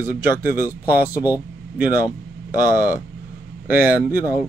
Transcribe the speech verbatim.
as objective as possible, you know, uh, and, you know,